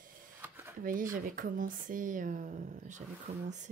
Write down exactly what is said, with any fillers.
Vous voyez, j'avais commencé, euh, j'avais commencé